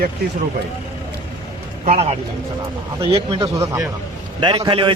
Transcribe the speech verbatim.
एकतीस रुपये काढा गाडी लागेल. चला आता आता एक मिनिट सुद्धा थांबा. डायरेक्ट खाली